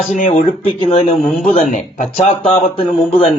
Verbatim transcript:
പിശാചിനെ ഒഴിപ്പിക്കുന്നതിന് മുമ്പ് തന്നെ, പശ്ചാത്താപത്തിന് മുമ്പ് തന്നെ